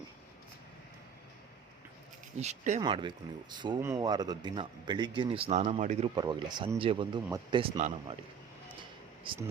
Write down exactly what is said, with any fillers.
ಇಷ್ಟೇ ಮಾಡಬೇಕು ನೀವು. ಸೋಮವಾರದ ದಿನ ಬೆಳಿಗ್ಗೆ ನೀವು ಸ್ನಾನ ಮಾಡಿದರೂ ಪರವಾಗಿಲ್ಲ, ಸಂಜೆ ಬಂದು ಮತ್ತೆ ಸ್ನಾನ ಮಾಡಿ.